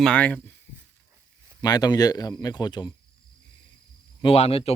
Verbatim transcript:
ไม้ครับไม้ต้องเยอะครับไม่โคจมเมื่อวานก็จม